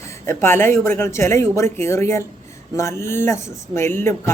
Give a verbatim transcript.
പല യൂബറുകൾ ചില യൂബർ കയറിയാൽ നല്ല സ്മെല്ലും